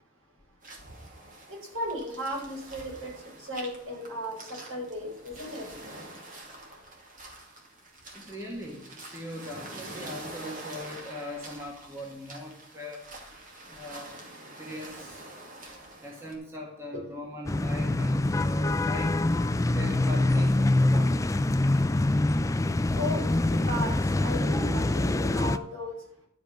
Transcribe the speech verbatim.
It's funny how history repeats itself in uh, subtle ways, isn't it? Really, you definitely answered for uh, some of one more uh, curious essence of the Roman life, like their working. Oh, gosh, I remember reading about those